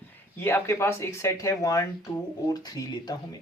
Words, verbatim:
ये आपके पास एक सेट है वन टू और थ्री लेता हूँ मैं,